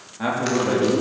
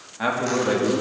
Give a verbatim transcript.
Afterward, I do